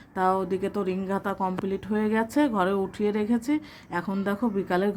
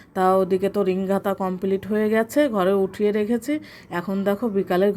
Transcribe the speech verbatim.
তা ওদিকে তো রিং গাঁথা কমপ্লিট হয়ে গেছে, ঘরে উঠিয়ে রেখেছি। এখন দেখো বিকালের